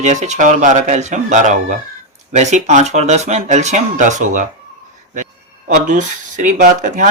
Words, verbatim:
जैसे छः और बारह का एलसीएम बारह होगा, वैसे ही पाँच और दस में एलसीएम दस होगा। और दूसरी बात का ध्यान